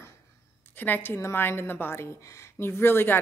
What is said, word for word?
connecting the mind and the body. And you've really got